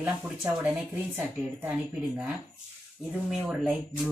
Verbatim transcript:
எல்லாம் பிடிச்சா உடனே ஸ்கிரீன்ஷாட் எடுத்து அனுப்பிடுங்க. இதுவுமே ஒரு லைட் ப்ளூ